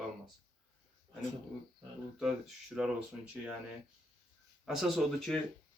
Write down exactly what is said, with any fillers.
qalmasın. Yəni bu, bu da şükürlər olsun ki, yəni əsas odur ki,